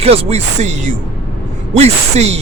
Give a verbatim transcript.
because we see you. We see you.